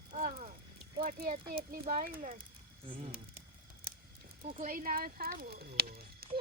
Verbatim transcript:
આહા કોઠી હતી એટલી બાળી ના ભૂખ લઈને આવે થાબો